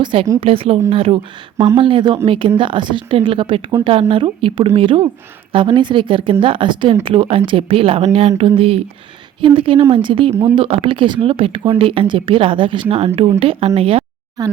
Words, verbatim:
Second ప్లేస్లో ఉన్నారు. మమ్మల్ని ఏదో మీ కింద అసిస్టెంట్లుగా పెట్టుకుంటా అన్నారు, ఇప్పుడు మీరు అవని శ్రీకర్ కింద అసిస్టెంట్లు అని చెప్పి లావణ్య అంటుంది. ఎందుకైనా మంచిది ముందు అప్లికేషన్లో పెట్టుకోండి అని చెప్పి రాధాకృష్ణ అంటూ ఉంటే, అన్నయ్య